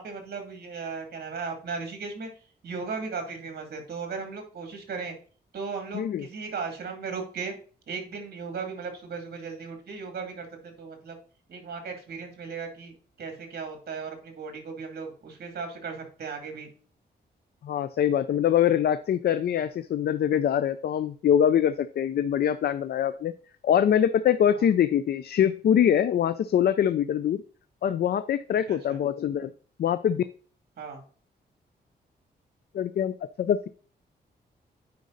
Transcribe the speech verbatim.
पे मतलब ये अ, क्या नाम है अपना ऋषिकेश में योगा भी काफ़ी फ़ेमस है। तो अगर हम लोग कोशिश करें, तो हम हुँ, लोग हुँ। किसी एक आश्रम में रुक के एक दिन योगा भी मतलब सुबह-सुबह जल्दी उठ के योगा भी कर सकते हैं। तो मतलब एक वहाँ का एक्सपीरियंस मिलेगा कि कैसे क्या होता है और अपनी बॉडी को भी हम लोग उसके हिसाब से कर सकते हैं आगे भी। हाँ, सही बात है। मतलब अगर रिलैक्सिंग करनी है, ऐसी सुंदर जगह जा रहे हैं, तो हम योगा भी कर सकते हैं। एक दिन बढ़िया प्लान बनाया आपने। और मैंने पता है एक और चीज़ हाँ। देखी थी, शिवपुरी है, वहाँ से सोलह किलोमीटर दूर और वहाँ पे एक ट्रैक अच्छा, होता है अच्छा। बहुत सुंदर। वहाँ पे बी हाँ। चढ़ के हम अच्छा-सा सी